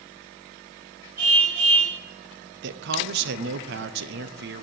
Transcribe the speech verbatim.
that Congress had no power to interfere